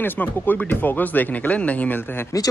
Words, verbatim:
इसमें आपको कोई भी डिफॉगर्स देखने के लिए नहीं मिलते हैं। नीचे